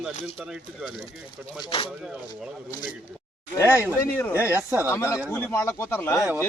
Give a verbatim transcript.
ಅಲ್ಲಿಂದ ತನ ಇಟ್ಟಿದ್ವಿ ಅಲ್ಲಿಗೆ ಕಟ್ ಮಾಡಿ ಅವ್ರ ಒಳಗೆ ರೂಮ್ನಾಗ ಇಟ್ಟಿವಿ. ಏ ಇದೆ ನೀರು. ಏ ಎಸ್ ಸರ್. ಆಮೇಲೆ ಕೂಲಿ ಮಾಡ್ಲಕ್ ಹೋತಾರಲ್ಲ